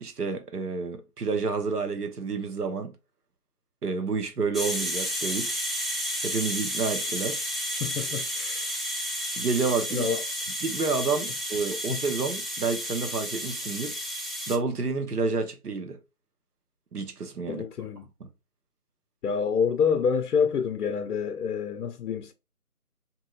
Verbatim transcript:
İşte, eee, plajı hazır hâle getirdiğimiz zaman, eee, bu iş böyle olmayacak deyip hepimizi ikna ettiler. Gece vakti Ya gittik ve adam, eee, o sezon belki sen de fark etmişsindir, DoubleTree'nin plajı açık değildi. Beach kısmı yani. Ya, orada ben şey yapıyordum genelde, eee, nasıl diyeyim s